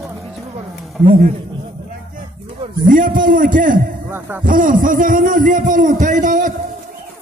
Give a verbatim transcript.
Ziya Palvon kel. Halol, Fazog'indan Ziya Palvon taydavat